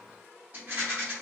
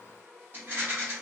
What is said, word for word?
(no speech)